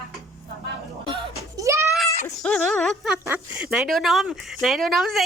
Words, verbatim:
ไหนดูนมไหนดูนมสิ